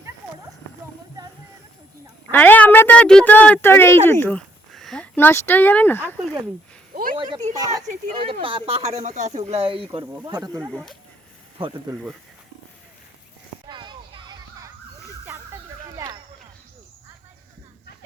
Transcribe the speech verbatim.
আরে আমরা তো জুতো তোর এই জুতো নষ্ট হয়ে যাবে না? আর কই যাবি? ওই তো তীরে আছে, তীরে ওই যে পাহাড়ের মতো আছে, ওগুলা ই করব, ফটো তুলবো, ফটো তুলবো।